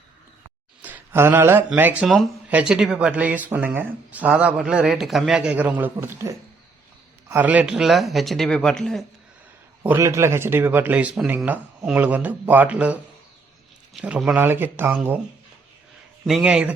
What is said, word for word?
அதனால் maximum HDB bottle use பண்ணுங்கள். சாதா பாட்டில் ரேட்டு கம்மியாக கேட்குறவங்களுக்கு கொடுத்துட்டு அரை லிட்டரில் ஹெச்டிபி பாட்டில் ஒரு லிட்டரில் ஹெச்டிபி பாட்டில் யூஸ் பண்ணிங்கன்னா உங்களுக்கு வந்து பாட்டில் ரொம்ப நாளைக்கு தாங்கும். நீங்கள் இது